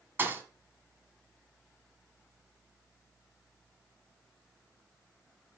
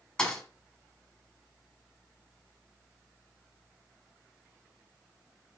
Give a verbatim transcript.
(no speech)